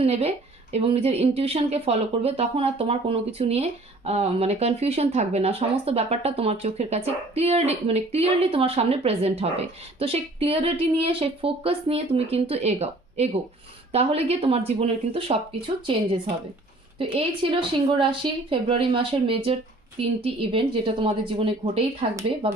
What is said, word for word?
নেবে এবং নিজের ইনটিউশনকে ফলো করবে, তখন আর তোমার কোনো কিছু নিয়ে মানে কনফিউশন থাকবে না। সমস্ত ব্যাপারটা তোমার চোখের কাছে ক্লিয়ারলি মানে ক্লিয়ারলি তোমার সামনে প্রেজেন্ট হবে। তো সেই ক্লিয়ারিটি নিয়ে, সেই ফোকাস নিয়ে তুমি কিন্তু এগাও এগো তাহলে গিয়ে তোমার জীবনের কিন্তু সব কিছু চেঞ্জেস হবে। তো এই ছিল সিংহ রাশি ফেব্রুয়ারি মাসের মেজর তিনটি ইভেন্ট যেটা তোমাদের জীবনে ঘটেই থাকবে বা